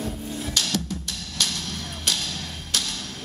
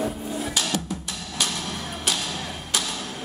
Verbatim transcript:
(no speech)